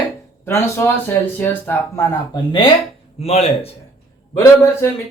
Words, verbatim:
ત્રણસો સેલ્સિયસ તાપમાન આપણને મળે છે. બરોબર છે.